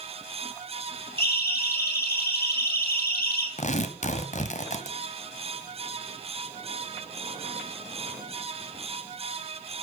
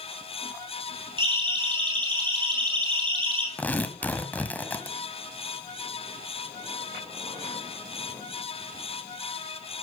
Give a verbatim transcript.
(no speech)